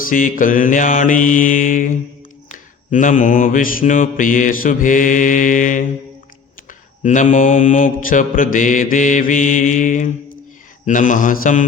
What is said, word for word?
तुलसी कल्याणी नमो विष्णुप्रिये शुभे नमो मोक्षप्रदे देवी नमः सं